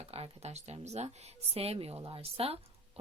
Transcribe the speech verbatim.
arkadaşlarımıza sevmiyorlarsa